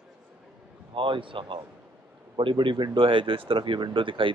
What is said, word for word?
भाई साहब बड़ी बड़ी विंडो है जो इस तरफ ये विंडो दिखाई